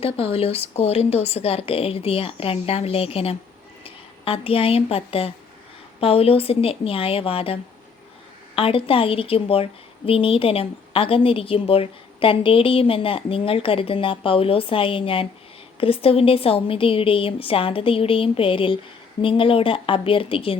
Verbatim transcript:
വിശുദ്ധ പൗലോസ് കോറിന്തോസുകാർക്ക് എഴുതിയ രണ്ടാം ലേഖനം അധ്യായം പത്ത്. പൗലോസിൻ്റെ ന്യായവാദം. അടുത്തായിരിക്കുമ്പോൾ വിനീതനും അകന്നിരിക്കുമ്പോൾ തൻ്റേടിയുമെന്ന് നിങ്ങൾ കരുതുന്ന പൗലോസായ ഞാൻ ക്രിസ്തുവിൻ്റെ സൗമ്യതയുടെയും ശാന്തതയുടെയും പേരിൽ നിങ്ങളോട് അഭ്യർത്ഥിക്കുന്നു.